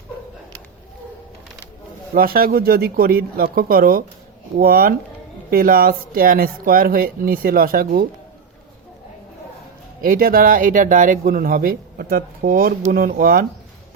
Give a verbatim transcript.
লসাগু যদি করি, লক্ষ্য করো ওয়ান প্লাস টেন স্কোয়ার হয়ে নিচে লসাগু, এইটা দ্বারা এইটা ডাইরেক্ট গুণন হবে, অর্থাৎ ফোর গুণন ওয়ান